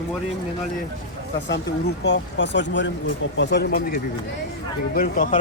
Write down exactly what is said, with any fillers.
Morim menali sasamte Urupa pasaj morim Urupa pasaj mam diye birbirine. Böyle